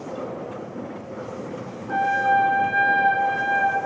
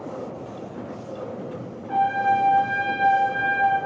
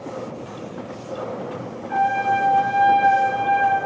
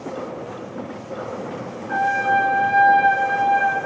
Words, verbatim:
(no speech)